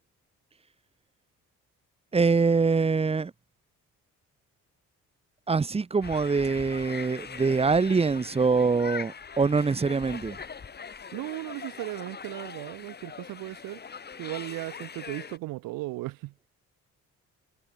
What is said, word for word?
Eh, así como de, de aliens o, o no necesariamente. No, no necesariamente, la verdad. Cualquier cosa puede ser. Igual ya siempre te he visto como todo, weón.